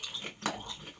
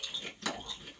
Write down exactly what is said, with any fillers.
(no speech)